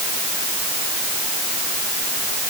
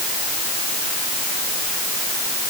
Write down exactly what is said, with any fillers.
(no speech)